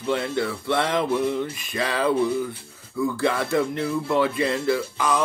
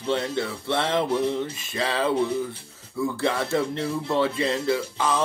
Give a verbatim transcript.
Blender, flowers, showers. Who got the new bartender?